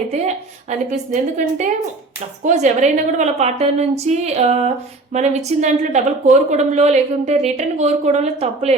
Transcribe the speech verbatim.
అయితే అనిపిస్తుంది. ఎందుకంటే అఫ్కోర్స్ ఎవరైనా కూడా వాళ్ళ పార్ట్నర్ నుంచి మనం ఇచ్చిన దాంట్లో డబుల్ కోరుకోవడంలో లేకుంటే రిటర్న్ కోరుకోవడంలో తప్పులేదు.